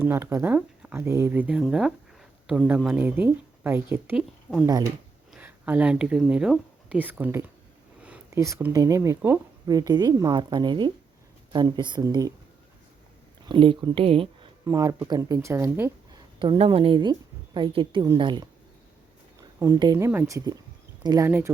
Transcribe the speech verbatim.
ఉన్నారు కదా, అదే విధంగా తొండం అనేది పైకెత్తి ఉండాలి. అలాంటివి మీరు తీసుకోండి. తీసుకుంటేనే మీకు వీటిది మార్పు అనేది కనిపిస్తుంది, లేకుంటే మార్పు కనిపించదండి. తొండం అనేది పైకెత్తి ఉండాలి, ఉంటేనే మంచిది. ఇలానే చూ